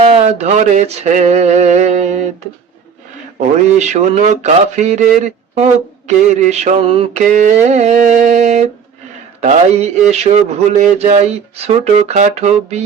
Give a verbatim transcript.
ধরেছে। ওই শোনো কাফিরের ঐক্যের সংকেত, তাই এসো ভুলে যাই ছোটখাটো